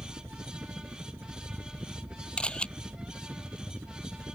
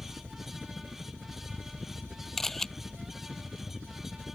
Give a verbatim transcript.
(no speech)